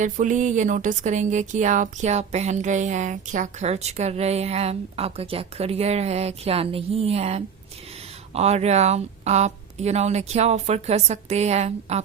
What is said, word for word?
Carefully ये notice करेंगे कि आप क्या पहन रहे हैं, क्या खर्च कर रहे हैं, आपका क्या करियर है, क्या नहीं है, और आप यू नो उन्हें क्या ऑफर कर सकते हैं। आप